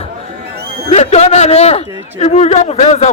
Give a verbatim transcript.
Ndio nalo ibu yangu pesa